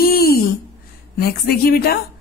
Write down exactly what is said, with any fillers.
next देखिए बेटा